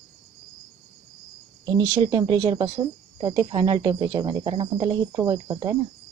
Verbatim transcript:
Initial टेम्परेचरपासून तर ते final टेम्परेचरमध्ये, कारण आपण त्याला हीट प्रोव्हाइड करतो आहे ना.